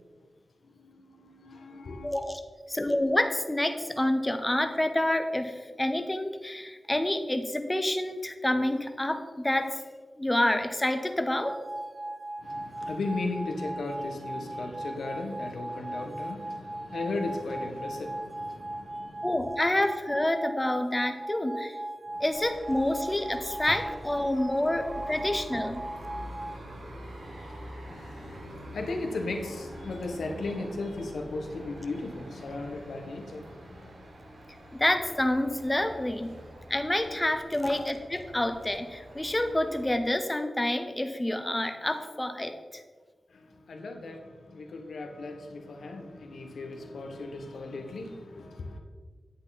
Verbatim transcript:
So, what's next on your art radar, if anything? Any exhibition coming up that you are excited about? I've been meaning to check out this new sculpture garden that opened downtown. I heard it's quite impressive. Oh, I have heard about that too. Is it mostly abstract or more traditional? I think it's a mix, but the settling itself is supposed to be beautiful, surrounded by nature. That sounds lovely. I might have to make a trip out there. We shall go together sometime if you are up for it. I love that. We could grab lunch beforehand. Any favorite spots you discovered lately?